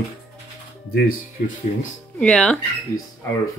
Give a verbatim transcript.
This huge things. Yeah. Is our